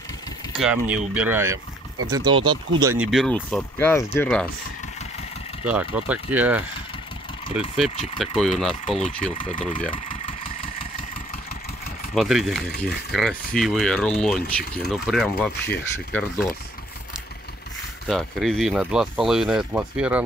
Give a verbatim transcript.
Камни убираем. Вот это вот откуда они берутся? Вот каждый раз. Так, вот такие прицепчик такой у нас получился, друзья. Смотрите, какие красивые рулончики. Ну прям вообще шикардос. Так, резина два с половиной атмосфера.